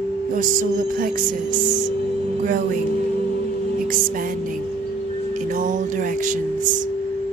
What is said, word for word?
your solar plexus growing, expanding in all directions.